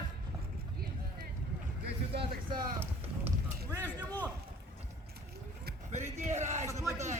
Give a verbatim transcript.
Ти сюди так сам. Ближнему! Впереди грай, нападай!